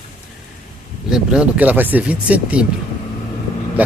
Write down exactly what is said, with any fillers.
Lembrando que ela vai ser vinte centímetros.